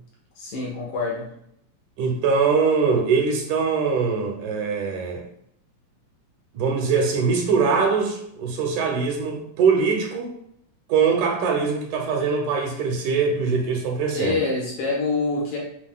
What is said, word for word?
Sim, concordo. Então, eles estão, é, vamos dizer assim, misturados o socialismo político com o capitalismo que está fazendo o país crescer do jeito que eles estão crescendo. É, eles pegam o que é